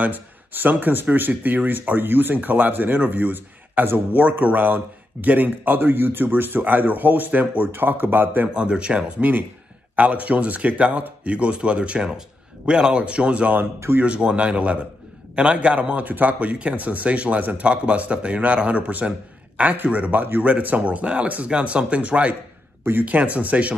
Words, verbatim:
Some conspiracy theories are using collabs and interviews as a workaround, getting other YouTubers to either host them or talk about them on their channels. Meaning, Alex Jones is kicked out, he goes to other channels. We had Alex Jones on two years ago on nine eleven. And I got him on to talk about, you can't sensationalize and talk about stuff that you're not one hundred percent accurate about. You read it somewhere else. Now, Alex has gotten some things right, but you can't sensationalize.